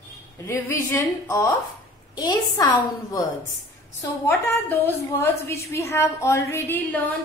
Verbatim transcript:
Revision of A sound words. So what are those words which we have already learned